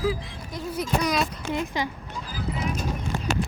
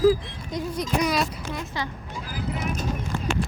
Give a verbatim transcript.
Hiçbir fikrim yok. Neyse.